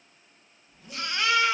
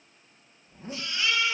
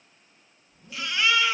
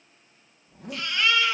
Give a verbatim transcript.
(no speech)